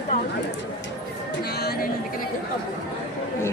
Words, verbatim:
Nah, ini nanti kita